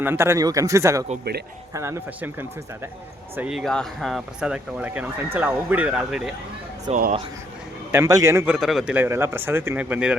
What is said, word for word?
ನಂತರ ನೀವು ಕನ್ಫ್ಯೂಸ್ ಆಗೋಕ್ಕೆ ಹೋಗ್ಬೇಡಿ, ನಾನು ಫಸ್ಟ್ ಟೈಮ್ ಕನ್ಫ್ಯೂಸ್ ಆದೆ. ಸೊ ಈಗ ಪ್ರಸಾದಕ್ಕೆ ತೊಗೊಳಕ್ಕೆ ನಮ್ಮ ಫ್ರೆಂಡ್ಸ್ ಎಲ್ಲ ಹೋಗ್ಬಿಟ್ಟಿದ್ದಾರೆ ಆಲ್ರೆಡಿ. ಸೊ ಟೆಂಪಲ್ಗೆ ಏನಕ್ಕೆ ಬರ್ತಾರೋ ಗೊತ್ತಿಲ್ಲ, ಇವರೆಲ್ಲ ಪ್ರಸಾದ ತಿನ್ನೋಕ್ಕೆ ಬಂದಿದ್ದಾರೆ.